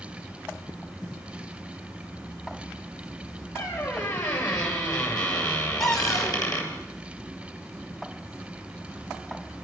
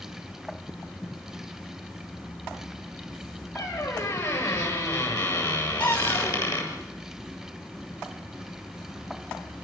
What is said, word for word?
(no speech)